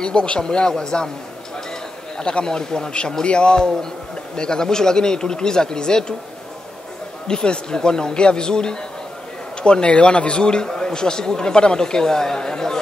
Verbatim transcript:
Ilikuwa kushambuliana kwa zamu. Hata kama walikuwa wanatushambulia wao dakika za mwisho, lakini tulituliza akili zetu. Defense tulikuwa tunaongea vizuri, tulikuwa tunaelewana vizuri. Mwisho wa siku tumepata matokeo ya, ya, ya